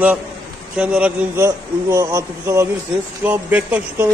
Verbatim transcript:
Kendi aracınıza uygun antifriz alabilirsiniz. Şu an Bektaş Usta'nın